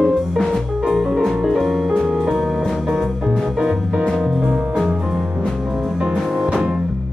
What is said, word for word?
(no speech)